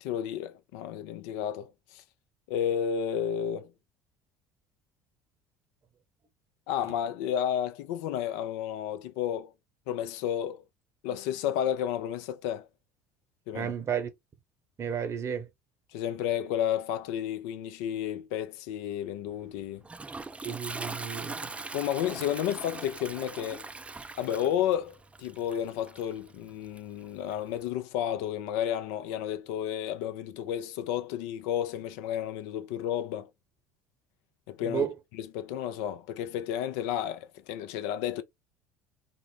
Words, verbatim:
Ti volevo dire, ma mi sono dimenticato. Eh, Ah, ma eh, a Kikufuno avevano tipo promesso la stessa paga che avevano promesso a te, più o Eh, meno. mi pare di, mi pare di sì. C'è sempre quel fatto di quindici pezzi venduti. Sì, sì, sì, sì, sì. Oh, ma quindi secondo me il fatto è che non è che, vabbè, o tipo gli hanno fatto il mm, hanno mezzo truffato, che magari hanno, gli hanno detto eh, abbiamo venduto questo tot di cose, invece magari hanno venduto più roba. E poi non Boh, rispetto, non lo so, perché effettivamente là, effettivamente, cioè, te l'ha detto.